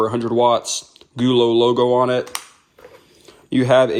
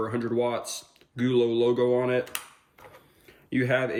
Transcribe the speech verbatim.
one hundred watts, Gulo logo on it. You have a